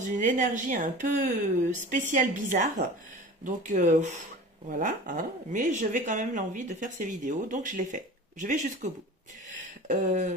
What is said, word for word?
Une énergie un peu spéciale, bizarre. Donc euh, pff, voilà, hein. Mais j'avais quand même l'envie de faire ces vidéos, donc je l'ai fait. Je vais jusqu'au bout. Euh,